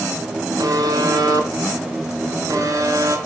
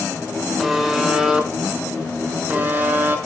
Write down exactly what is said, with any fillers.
(no speech)